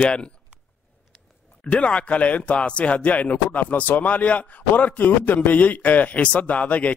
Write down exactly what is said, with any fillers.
dhinaca kale intaasi haddii aynu ku dhaafno Soomaaliya wararkii u dambeeyay ee xiisadda adag ee